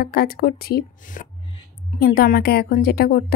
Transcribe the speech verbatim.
কাজ করছি, কিন্তু আমাকে এখন যেটা করতে